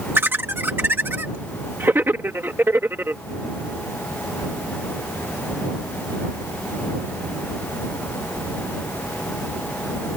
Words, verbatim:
(no speech)